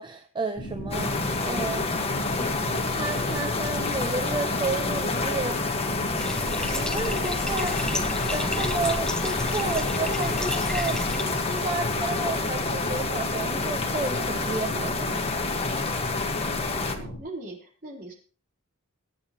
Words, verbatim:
呃什么呃，他他他每个月收入能有几万多块，然后呢，被扣了之后就是在七八千了还是多少，反正就扣了挺多。那你那你